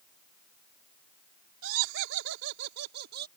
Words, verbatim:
(no speech)